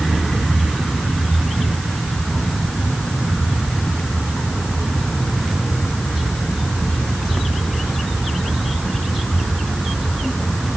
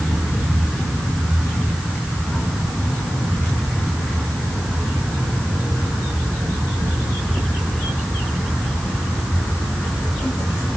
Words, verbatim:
(no speech)